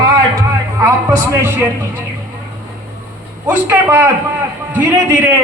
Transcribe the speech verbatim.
आपस में शेयर कीजिए। उसके बाद धीरे धीरे